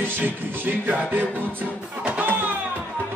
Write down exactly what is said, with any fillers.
Shiki, shiki,